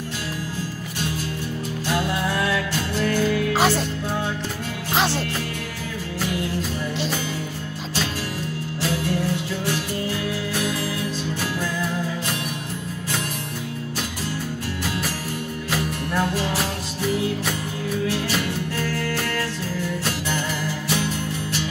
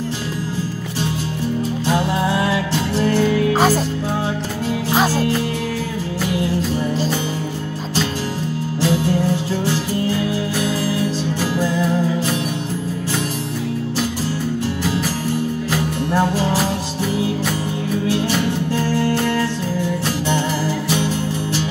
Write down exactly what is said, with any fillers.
Ozzy! Ozzy! And I won't sleep here in